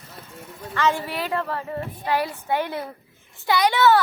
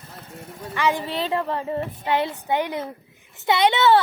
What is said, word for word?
అది వీడియో పాడు style style style